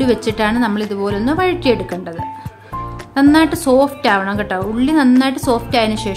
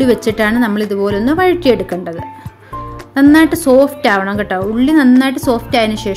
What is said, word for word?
വെച്ചിട്ടാണ് നമ്മൾ ഇതുപോലെ ഒന്ന് വഴറ്റിയെടുക്കേണ്ടത്. നന്നായിട്ട് സോഫ്റ്റ് ആവണം കേട്ടോ. ഉള്ളി നന്നായിട്ട് സോഫ്റ്റ് ആയതിനു ശേഷം